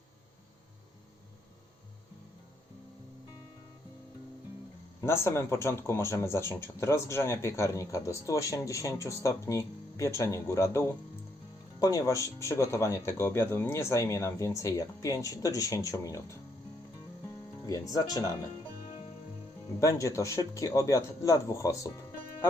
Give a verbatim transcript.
Na samym początku możemy zacząć od rozgrzania piekarnika do stu osiemdziesięciu stopni, pieczenie góra-dół, ponieważ przygotowanie tego obiadu nie zajmie nam więcej jak pięć do dziesięciu minut. Więc zaczynamy. Będzie to szybki obiad dla dwóch osób, a